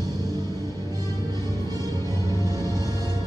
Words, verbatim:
(no speech)